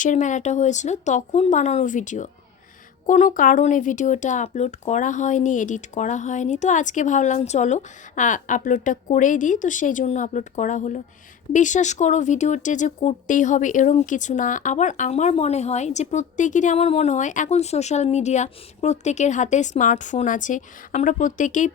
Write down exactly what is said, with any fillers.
এর মেলাটা হয়েছিল তখন বানানো ভিডিও, কোনো কারণে ভিডিওটা আপলোড করা হয়নি, এডিট করা হয়নি। তো আজকে ভাবলাম চলো আপলোডটা করেই দিই, তো সেই জন্য আপলোড করা হলো। বিশ্বাস করো ভিডিওটা যে করতেই হবে এরম কিছু না। আবার আমার মনে হয় যে প্রত্যেকেরই আমার মনে হয় এখন সোশ্যাল মিডিয়া, প্রত্যেকের হাতে স্মার্টফোন আছে, আমরা প্রত্যেকেই